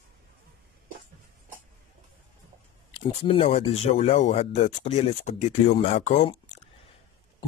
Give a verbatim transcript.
نتمنوا هذه الجوله وهذه التقنيه اللي تقديت اليوم معكم